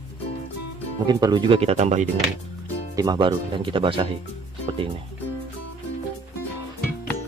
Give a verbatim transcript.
Mungkin perlu juga kita tambahi dengan timah baru dan kita basahi seperti ini.